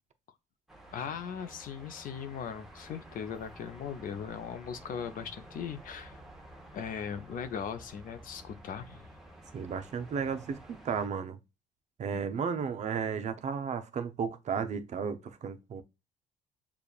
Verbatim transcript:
Ah, sim, sim, mano, com certeza. Naquele modelo. É uma música bastante é, legal, assim, né? De se escutar. Sim, bastante legal de se escutar, mano. É, mano, é, já tá ficando um pouco tarde e tal, eu tô ficando com